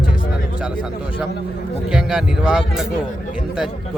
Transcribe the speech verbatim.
చేసినందుకు చాలా సంతోషం. ముఖ్యంగా నిర్వాహకులకు ఎంత